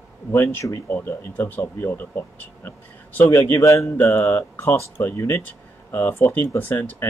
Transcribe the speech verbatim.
when should we order in terms of reorder point. So we are given the cost per unit, uh, fourteen percent